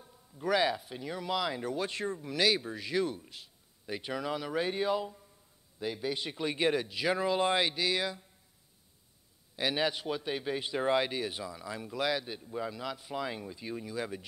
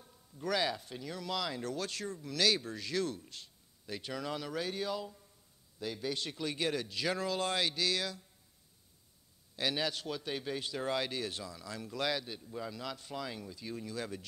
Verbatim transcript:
graph in your mind, or what your neighbors use? They turn on the radio, they basically get a general idea, and that's what they base their ideas on. I'm glad that I'm not flying with you and you have a